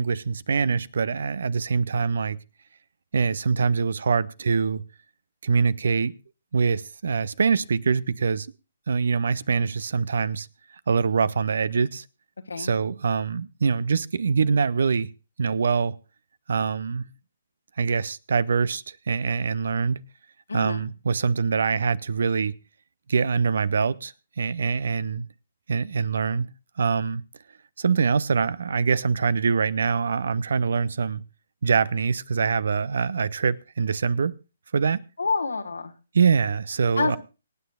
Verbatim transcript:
English and Spanish, but at, at the same time, like eh, sometimes it was hard to communicate with uh, Spanish speakers because uh, you know my Spanish is sometimes a little rough on the edges. Okay. So um, you know, just get, getting that really you know well, um, I guess diverse and, and learned Uh-huh. um, was something that I had to really get under my belt and and and, and learn. Um, something else that I, I guess I'm trying to do right now. I, I'm trying to learn some Japanese because I have a, a, a trip in December for that. Oh, Yeah, so uh, how?